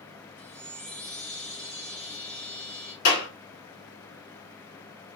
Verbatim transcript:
(no speech)